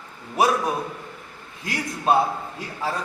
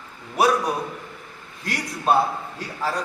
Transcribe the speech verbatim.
वर्ग हीच बाब ही आरक्षण